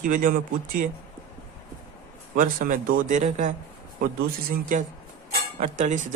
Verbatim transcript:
की वैल्यू हमें पूछी है, वर्ष हमें दो दे रखा है और दूसरी संख्या अड़तालीस